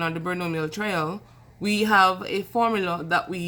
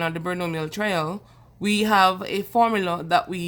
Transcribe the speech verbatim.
on the Brunel Mill trial, we have a formula that we